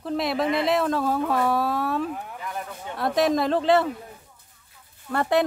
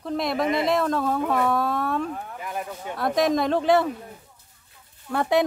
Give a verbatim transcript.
คุณแม่เบิ้งได้เร็วน้องหอมหอมเอาเต้นหน่อยลูกเร็วมาเต้น